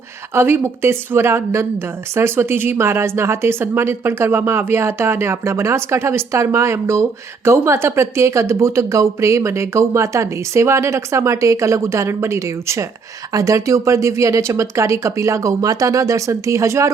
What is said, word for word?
અવિમુક્તેશ્વરાનંદ સરસ્વતીજી મહારાજના હાથે સન્માનિત પણ કરવામાં આવ્યા હતા અને આપણા બનાસકાંઠા વિસ્તારમાં એમનો ગૌમાતા પ્રત્યે એક અદ્ભુત ગૌ પ્રેમ અને ગૌમાતાની સેવા અને રક્ષા માટે એક અલગ ઉદાહરણ બની રહ્યું છે. આ ધરતી ઉપર દિવ્ય અને ચમત્કારી કપિલા ગૌમાતાના દર્શનથી હજારો